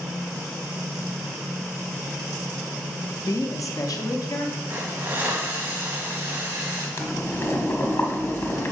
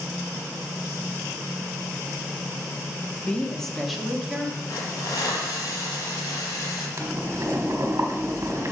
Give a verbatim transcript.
Be especially careful.